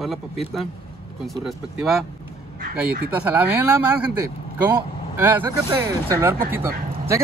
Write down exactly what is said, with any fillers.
la papita con su respectiva galletita salada. Miren nada más, gente. ¿Cómo? Eh, acércate el celular poquito.